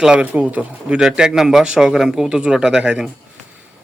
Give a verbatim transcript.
ক্লাবের কবুতর দুইটা ট্যাগ নাম্বার সহকারে আমি কবুতর জোড়াটা দেখাই দিই।